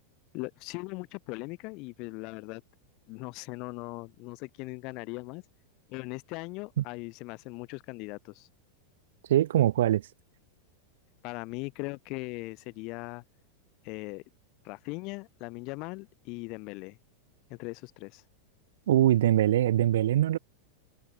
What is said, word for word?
La- sí hubo mucha polémica y pues, la verdad no sé, no, no, no sé quién ganaría más, pero en este año ahí se me hacen muchos candidatos. Sí, ¿como cuáles? Para mí creo que sería eh, Rafinha, Lamine Yamal y Dembélé, entre esos tres. Uy, Dembélé, Dembélé no lo